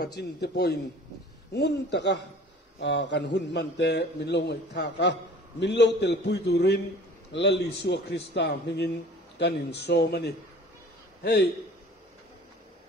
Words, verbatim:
จินเตปอยน์งุนตะกะกันหุ่นมันเตมินลงไอทากะมินโลเตลปุยตูรินลลิสัวคริสตามิงินกันอินโซมันนี่เฮ้ย